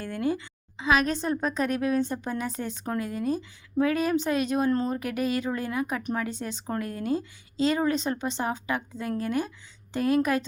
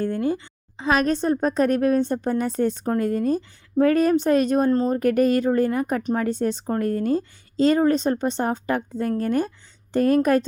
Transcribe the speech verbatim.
ಇದ್ದೀನಿ. ಹಾಗೆ ಸ್ವಲ್ಪ ಕರಿಬೇವಿನ ಸೊಪ್ಪನ್ನು ಸೇರಿಸ್ಕೊಂಡಿದ್ದೀನಿ. ಮೀಡಿಯಮ್ ಸೈಜು ಒಂದು ಮೂರು ಗೆಡ್ಡೆ ಈರುಳ್ಳಿನ ಕಟ್ ಮಾಡಿ ಸೇರಿಸ್ಕೊಂಡಿದ್ದೀನಿ. ಈರುಳ್ಳಿ ಸ್ವಲ್ಪ ಸಾಫ್ಟ್ ಆಗ್ತಿದ್ದಂಗೆ ತೆಂಗಿನಕಾಯಿ